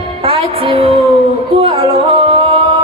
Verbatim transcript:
大酒过了。